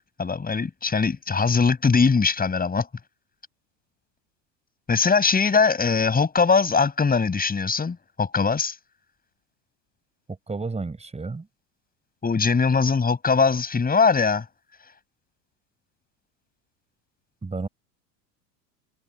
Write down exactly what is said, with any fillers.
Adam hani, yani hazırlıklı değilmiş kameraman. Mesela şeyi de e, Hokkabaz hakkında ne düşünüyorsun? Hokkabaz. Hokkabaz hangisi ya? Bu Cem Yılmaz'ın Hokkabaz filmi var ya. Ben